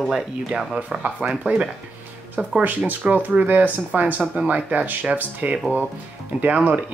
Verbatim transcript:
let you download for offline playback. So of course you can scroll through this and find something like that chef's table and download